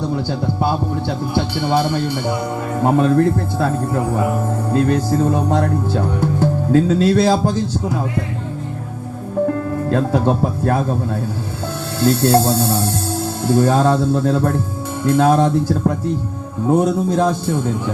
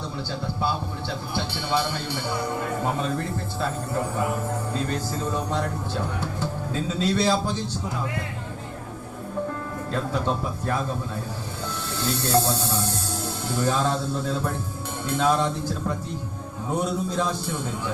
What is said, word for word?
చేత పాపముల చేత చచ్చిన వారమై ఉండగా మమ్మల్ని విడిపించడానికి ప్రభువా నీవే సిలువలో మరణించావు, నిన్ను నీవే అప్పగించుకున్నావు. ఎంత గొప్ప త్యాగము నాయన, నీకే వందనాలు. ఇదిగో ఆరాధనలో నిలబడి నిన్ను ఆరాధించిన ప్రతి నోరును మీరు ఆశీర్వదించారు.